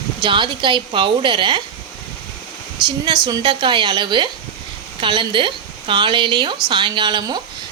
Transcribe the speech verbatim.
ஜாதிக்காய் பவுடரை சின்ன சுண்டைக்காய் அளவு கலந்து காலையிலையும் சாயங்காலமும்